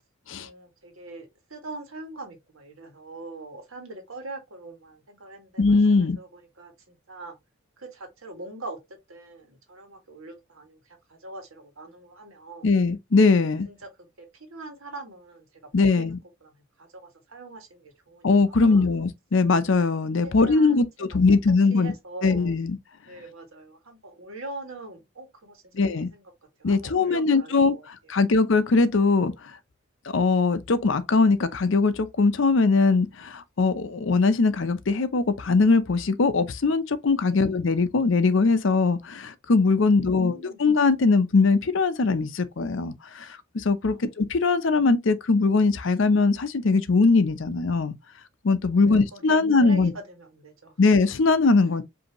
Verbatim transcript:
음 되게 쓰던 사용감 있고 막 이래서 사람들이 꺼려할 거로만 생각을 했는데 말씀을 음. 들어보니까 진짜 그 자체로 뭔가 어쨌든 저렴하게 올려두든 아니면 그냥 가져가시라고 나눔을 하면 네. 네. 진짜 그게 필요한 사람은 제가 네. 버리는 것보다 그냥 가져가서 사용하시는 게 어 좋으니까 그럼요. 네 맞아요. 네 버리는 최대한 것도 제가 돈이 드는 건 네. 꼼꼼히해서 네 맞아요. 한번 올려는 어 그거 진짜 좋은 네. 생각 같아요. 네 한번 처음에는 올려봐야 될 좀 것 같아요. 가격을 그래도 어 쪼끔 아까우니까 가격을 쪼끔 처음에는 어 원하시는 가격대 해 보고 반응을 보시고 없으면 쪼끔 가격을 내리고, 내리고 해서 그 물건도 음. 누군가한테는 분명히 필요한 사람이 있을 거예요. 그래서 그렇게 좀 필요한 사람한테 그 물건이 잘 가면 사실 되게 좋은 일이잖아요. 그건 또 네 물건이 버리고 순환하는 건 쓰레기가 되면 안 되죠. 네 순환하는 거